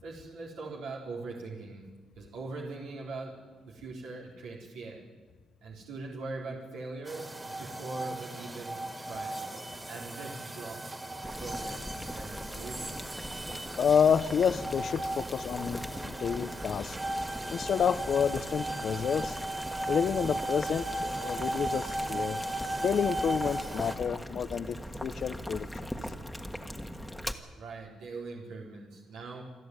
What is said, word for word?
let's let's talk about overthinking. Because overthinking about the future, it creates fear. And students worry about failure before they even try. And this blocks Uh, yes, they should focus on daily tasks instead of uh, distant results. Living in the present uh, reduces fear. Daily improvements matter more than the future predictions. Right, daily improvements. Now,